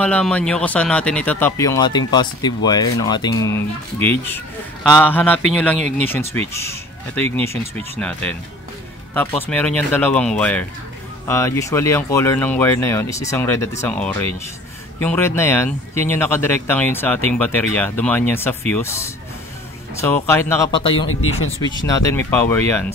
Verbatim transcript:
Malaman nyo kung saan natin itatap yung ating positive wire ng ating gauge. Uh, hanapin nyo lang yung ignition switch. Ito yung ignition switch natin. Tapos meron yan dalawang wire. Uh, usually ang color ng wire na yon is isang red at isang orange. Yung red na yan, yan yung nakadirekta ngayon sa ating baterya. Dumaan yan sa fuse. So kahit nakapatay yung ignition switch natin, may power yan.